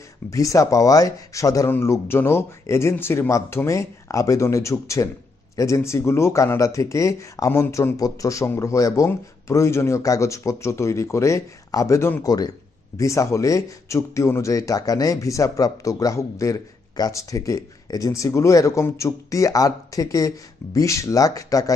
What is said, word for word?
Visa পাওয়ায় সাধারণ লোকজনও এজেন্সির মাধ্যমে আবেদনে ঝুঁকছেন। এজেন্সিগুলো কানাডা থেকে আমন্ত্রণপত্র সংগ্রহ এবং প্রয়োজনীয় কাগজপত্র তৈরি করে আবেদন করে। ভিসা হলে চুক্তি অনুযায়ী টাকা নেয় ভিসাপ্রাপ্ত গ্রাহকদের কাছ থেকে। এজেন্সিগুলো এরকম চুক্তি আট থেকে বিশ লাখ টাকা